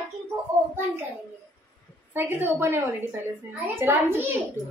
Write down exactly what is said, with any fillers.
Cycle को open करेंगे। Cycle तो ओपन है ऑलरेडी पहले से, चला भी चुकी है।